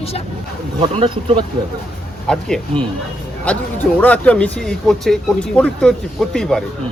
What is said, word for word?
ঘটনার সূত্রপাত কিভাবে আজকে হুম আজকে কিছু ওরা একটা মিছিল করছে করতেই পারে